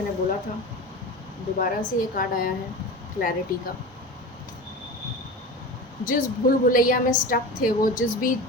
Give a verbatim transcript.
मैंने बोला था दोबारा से ये कार्ड आया है क्लैरिटी का। जिस भूल भुलैया में स्टक थे वो, जिस भी